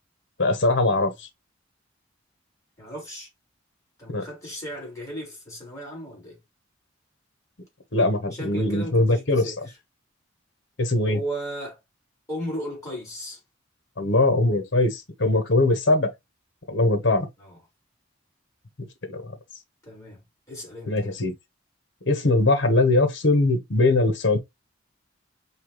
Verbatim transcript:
لا الصراحة ما اعرفش. ما يعرفش؟ انت ما لا. خدتش سعر الجاهلي في ثانويه عامه ولا ايه؟ لا ما حد... شكلك كده مش ما كنتش متذكره الصراحة. بتذاكر. اسمه ايه؟ هو امرؤ القيس. الله، عمره كويس، كان مركبينه بالسبع. والله ما تعرف. اه. مش كده خلاص. تمام. اسال انت. ماشي يا سيدي. اسم البحر الذي يفصل بين السعود.